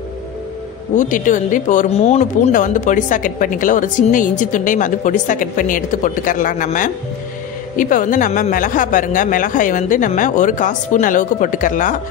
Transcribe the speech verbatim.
ஊற்றிட்டு வந்து இப்போ ஒரு மூணு பூண்டை வந்து பொடிசாக கட் பண்ணிக்கலாம். ஒரு சின்ன இஞ்சி துண்டையும் அது பொடிசாக கட் பண்ணி எடுத்து போட்டுக்கரலாம் நம்ம. இப்போ வந்து நம்ம மிளகாய் பாருங்கள், மிளகாய் வந்து நம்ம ஒரு கால் ஸ்பூன் அளவுக்கு போட்டுக்கரலாம்.